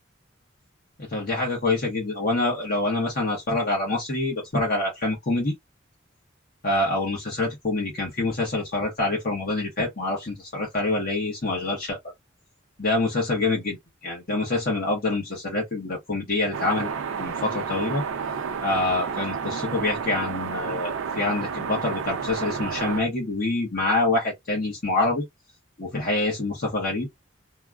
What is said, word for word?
طب دي حاجة كويسة جدا. هو أنا لو أنا مثلا أتفرج على مصري، بتفرج على أفلام الكوميدي آه، أو المسلسلات الكوميدي. كان في مسلسل اتفرجت عليه في رمضان اللي فات، معرفش أنت اتفرجت عليه ولا إيه، اسمه أشغال شقة. ده مسلسل جامد جدا يعني، ده مسلسل من أفضل المسلسلات الكوميدية اللي اتعملت من فترة طويلة. آه كان قصته بيحكي عن آه في عندك البطل بتاع المسلسل اسمه هشام ماجد، ومعاه واحد تاني اسمه عربي، وفي الحقيقة اسمه مصطفى غريب.